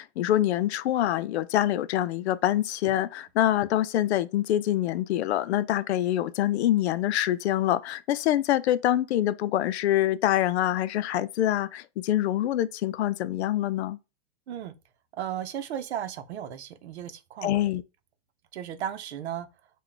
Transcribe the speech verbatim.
你说年初啊，有家里有这样的一个搬迁，那到现在已经接近年底了，那大概也有将近一年的时间了。那现在对当地的不管是大人啊，还是孩子啊，已经融入的情况怎么样了呢？嗯，呃，先说一下小朋友的情这个情况吧。哎。就是当时呢